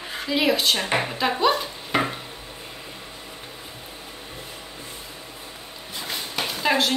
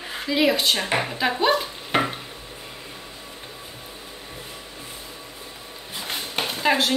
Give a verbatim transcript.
легче. Вот так вот. Также